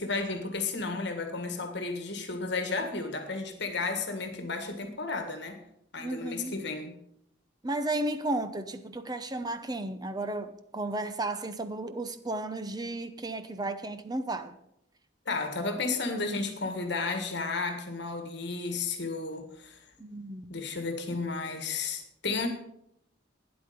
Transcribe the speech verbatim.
que vai vir, porque senão, mulher, vai começar o período de chuvas, aí já viu, dá pra gente pegar essa meio que baixa temporada, né? Ainda no mês que Uhum. vem. Mas aí me conta, tipo, tu quer chamar quem? Agora conversar assim sobre os planos de quem é que vai, quem é que não vai. Tá, eu tava pensando da gente convidar a Jaque, o Maurício, Hum. deixa eu ver aqui mais. Tem um.